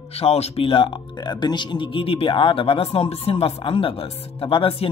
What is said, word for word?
Schauspieler bin ich in die G d B A, da war das noch ein bisschen was anderes. Da war das hier